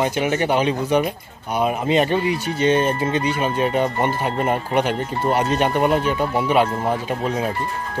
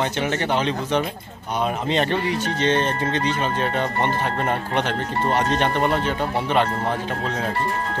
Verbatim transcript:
আমার চ্যানেলটাকে, তাহলেই বুঝতে পারবে। আর আমি আগেও দিয়েছি, যে একজনকে দিয়েছিলাম যে এটা বন্ধ থাকবে না, খোলা থাকবে, কিন্তু আজকে জানতে পারলাম যে এটা বন্ধ রাখবেন মা, যেটা বললেন আর কি।